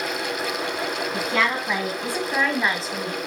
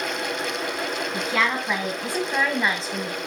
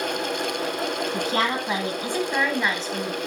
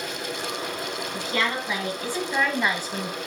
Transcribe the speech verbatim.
The piano playing isn't very nice when